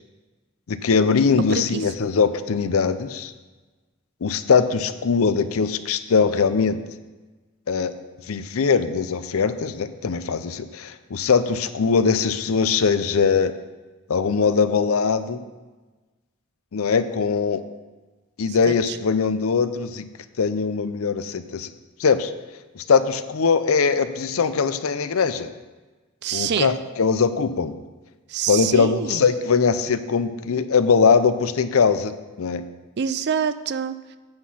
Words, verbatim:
de que abrindo assim essas oportunidades, o status quo daqueles que estão realmente a viver das ofertas, né, também fazem o status quo dessas pessoas seja de algum modo abalado, não é? Com ideias que venham de outros e que tenham uma melhor aceitação. Percebes? O status quo é a posição que elas têm na igreja, o lugar que elas ocupam. Podem ter Sim. algum receio que venha a ser como que abalado ou posto em causa, não é? Exato.